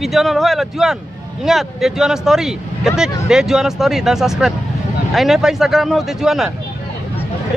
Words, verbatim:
Video Norohoy Juan. Ingat, Tejuana Story. Ketik Tejuana Story dan subscribe. Aina pa Instagram no Tejuana.